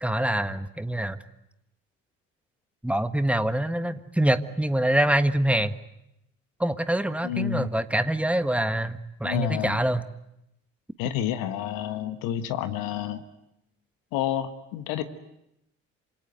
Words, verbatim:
Câu hỏi là kiểu như nào? Bộ phim nào mà nó, nó, nó phim Nhật nhưng mà lại drama như phim Hàn, có một cái thứ trong đó khiến rồi Ừm, gọi cả thế giới gọi là loạn như cái chợ luôn. à, thế thì hả tôi chọn uh, ô thế thì